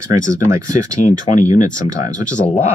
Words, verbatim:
experience has been like fifteen, twenty units sometimes, which is a lot.